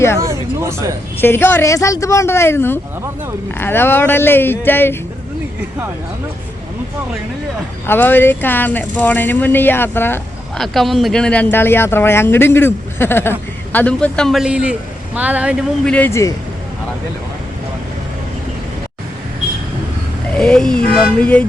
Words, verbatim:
ശരിക്കും ഒരേ സ്ഥലത്ത് പോകേണ്ടതായിരുന്നു, അതപ്പോ അവിടെ ലേറ്റ് ആയി. അപ്പൊ അവര് കാണ പോണതിന് മുന്നേ യാത്ര ആക്കാൻ വന്നിക്കാണ് രണ്ടാള് യാത്ര പറയാം അങ്ങടും ഇങ്ങടും. അതും പുത്തമ്പള്ളിയില് മാതാവിന്റെ മുമ്പിൽ വെച്ച്. ഏയ് മമ്മി